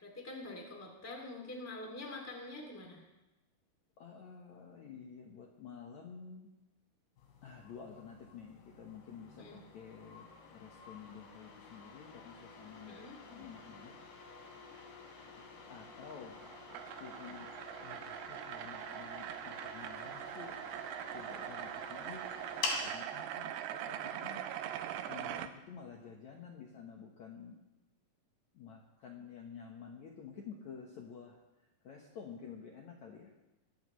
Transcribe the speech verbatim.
Berarti kan balik ke hotel, mungkin malamnya makannya di mana? Ah iya, buat malam, ah dua alternatif nih. Kita mungkin bisa hmm. pakai restonya dia itu sendiri karena suasananya hmm. enak banget. Atau kita itu malah jajanan di sana, bukan makan yang nyaman gitu. Mungkin ke sebuah resto mungkin lebih enak kali ya.